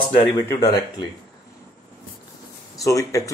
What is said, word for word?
derivative directly. So we actually